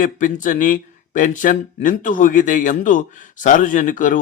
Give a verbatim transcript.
ಪಿಂಚಣಿ ಪೆನ್ಷನ್ ನಿಂತು ಹೋಗಿದೆ ಎಂದು ಸಾರ್ವಜನಿಕರು